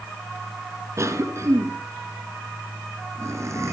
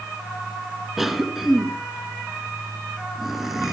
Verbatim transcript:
(no speech)